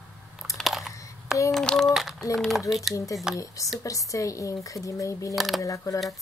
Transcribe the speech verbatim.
Tengo le mie due tinte di Superstay Ink di Maybelline nella colorazione